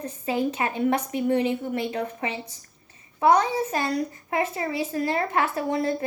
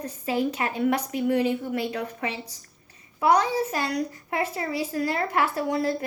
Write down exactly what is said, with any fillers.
the same cat. It must be Mooney who made those prints. Following the scent, Percy reached the near past the wounded